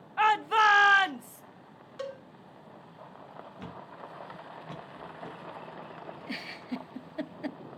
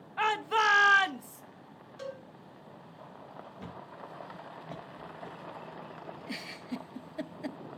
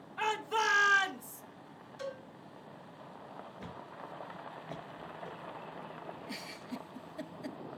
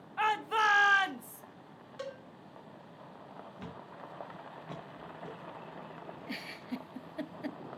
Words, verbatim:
Advance!